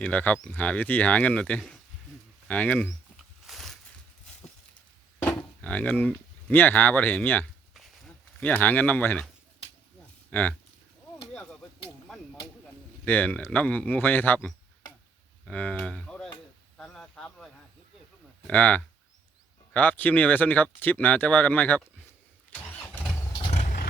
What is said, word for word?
นี่แหละครับหาวิธีหาเงินหน่อยทีหาเงินหาเงินเมียหาบ่ได้เมียเมียหาเงินน้ำไว้เนี่ยเออเดี๋ยวน้ำมูไฟทับเอออ่าครับคลิปนี้ไว้สักนิดครับคลิปหน้าจะว่ากันไหมครับ